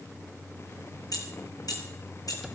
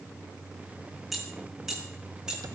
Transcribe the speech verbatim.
(no speech)